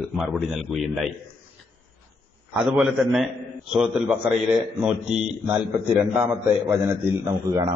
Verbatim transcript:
മറുപടി നൽകുകയുണ്ടായി. അതുപോലെ തന്നെ സൂറത്തുൽ ബഖറയിലെ നൂറ്റി നാൽപ്പത്തിരണ്ടാമത്തെ വചനത്തിൽ നമുക്ക് കാണാം,